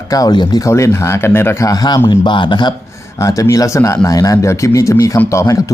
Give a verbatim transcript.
เก้าเหลี่ยมที่เขาเล่นหากันในราคา ห้าหมื่น บาทนะครับอาจจะมีลักษณะไหนนะเดี๋ยวคลิปนี้จะมีคำตอบให้กับ